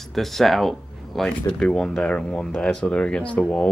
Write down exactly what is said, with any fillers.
They're set out like there'd be one there and one there, so they're against the wall.